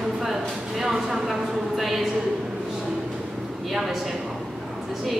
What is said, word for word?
部分没有像当初在夜市一样的鲜红，只是一